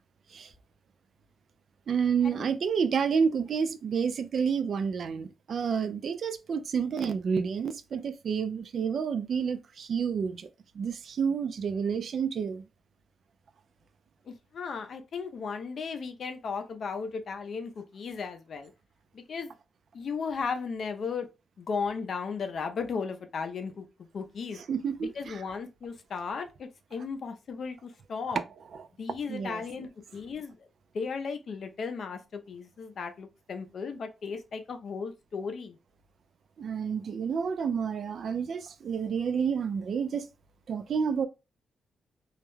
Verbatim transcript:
And I think Italian cooking is basically one line. Uh, they just put simple ingredients, but the fav- flavor would be like huge. This huge revelation too. Yeah, I think one day we can talk about Italian cookies as well. Because you have never gone down the rabbit hole of Italian coo- coo- cookies. Because once you start, it's impossible to stop. These Yes, Italian yes. cookies, they are like little masterpieces that look simple but taste like a whole story. And you know what, Amaria? I was just like, really hungry just talking about